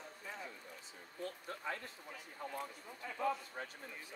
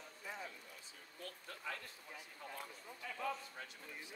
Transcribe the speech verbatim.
Yeah. Well, the, I just want to see how long his regimen is.